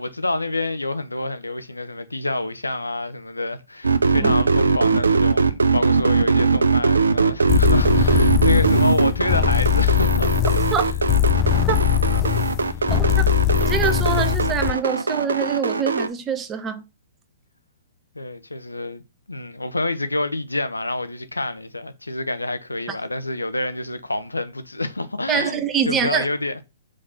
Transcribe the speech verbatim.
我知道那边有很多很流行的什么地下偶像啊什么的，非常疯狂的那种，包括说有一些动漫，那个什么我推的孩子。这个说的确实还蛮搞笑的，他这个我推的孩子确实哈。对，确实，嗯，我朋友一直给我力荐嘛，然后我就去看了一下，其实感觉还可以吧，但是有的人就是狂喷不止。但是力荐那有点。